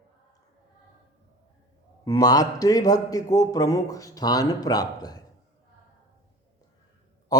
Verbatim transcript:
मातृभक्ति को प्रमुख स्थान प्राप्त है